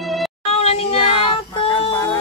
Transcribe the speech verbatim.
Meninggal tuh.